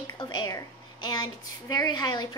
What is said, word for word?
of air, and it's very highly